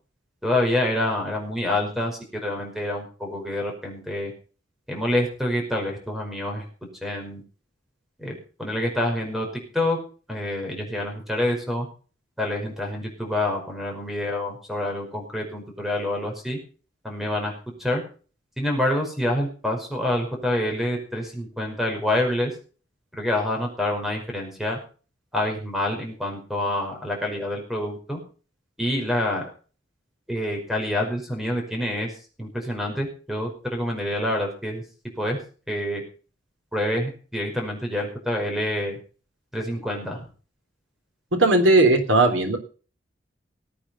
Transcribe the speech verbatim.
todavía era, era muy alta, así que realmente era un poco que de repente es molesto que tal vez tus amigos escuchen, eh, ponerle que estabas viendo TikTok, eh, ellos llegan a escuchar eso, tal vez entras en YouTube a poner algún video sobre algo concreto, un tutorial o algo así, también van a escuchar. Sin embargo, si das el paso al J B L trescientos cincuenta, el wireless, creo que vas a notar una diferencia abismal en cuanto a, a la calidad del producto y la eh, calidad del sonido que tiene es impresionante. Yo te recomendaría, la verdad, que si puedes, eh, pruebes directamente ya el J B L trescientos cincuenta. Justamente estaba viendo